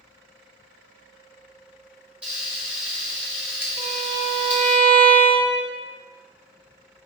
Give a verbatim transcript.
(no speech)